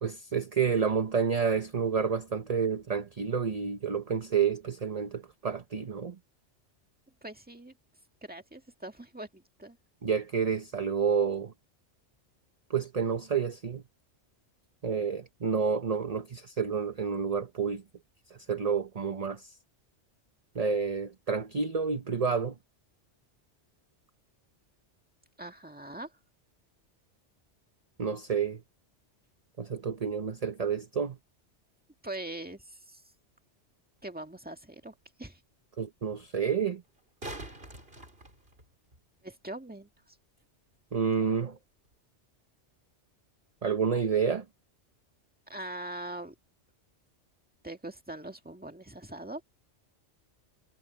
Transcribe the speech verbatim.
Pues es que la montaña es un lugar bastante tranquilo y yo lo pensé especialmente pues para ti, ¿no? Pues sí, gracias, está muy bonita. Ya que eres algo pues penosa y así, eh, no, no, no quise hacerlo en un lugar público, quise hacerlo como más eh, tranquilo y privado. Ajá. No sé cuál es tu opinión acerca de esto. Pues, ¿qué vamos a hacer o qué? Pues no sé. Pues yo menos. mm, ¿Alguna idea? Ah, ¿te gustan los bombones asados?